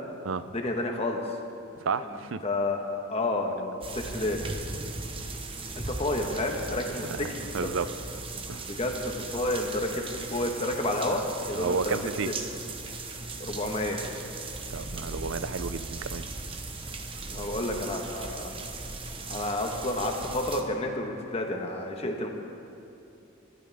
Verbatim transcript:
اه دنيا تانية خالص. صح؟ انت اه السكشن ده انت طاير فاهم؟ انت راكب موتوسيكل بالظبط بجد. انت طاير، انت راكب فوق، انت راكب على الهواء. هو كام سي سي؟ أربعمية. أربعمية ده حلو جدا كمان. انا بقول لك انا انا اصلا قعدت فتره اتجننت بالموتوسيكلات، يعني عشقت